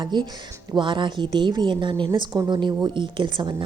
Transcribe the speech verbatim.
ಹಾಗೆ ವಾರಾಹಿ ದೇವಿಯನ್ನು ನೆನೆಸ್ಕೊಂಡು ನೀವು ಈ ಕೆಲಸವನ್ನು